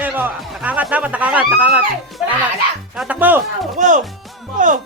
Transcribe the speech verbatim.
Nakangat dapat, nakangat, nakangat. Nakangat. Takbo! Takbo! Takbo!